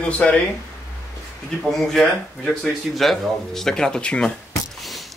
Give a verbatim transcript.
Tu sérii, že ti pomůže, víš, jak se jistí dřev, to si taky natočíme.